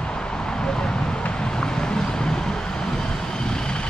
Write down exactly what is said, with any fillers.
(no speech)